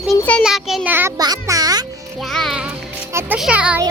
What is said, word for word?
Pinsan natin na bata. Yeah. Ito siya, oh.